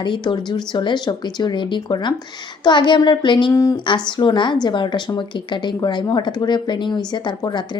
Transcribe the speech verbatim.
গাড়ি তোড়জোড় চলে সব কিছু রেডি করলাম। তো আগে আমরা প্ল্যানিং আসলো না যে বারোটার সময় কেক কাটিং করাইমো, হঠাৎ করে প্ল্যানিং হয়েছে। তারপর রাত্রে